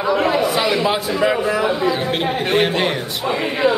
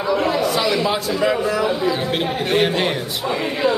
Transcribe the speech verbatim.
Solid boxing background. Beat him with the damn hands.